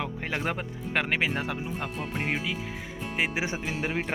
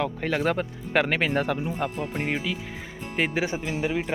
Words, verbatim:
ਔਖਾ ਹੀ ਲੱਗਦਾ, ਪਰ ਕਰਨੇ ਪੈਂਦਾ ਸਭ ਨੂੰ ਆਪੋ ਆਪਣੀ ਡਿਊਟੀ। ਤੇ ਇੱਧਰ ਸਤਵਿੰਦਰ ਵੀ